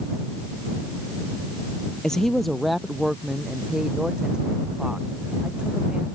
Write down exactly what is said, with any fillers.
As he was a rapid workman and paid no attention to the clock, I took a fancy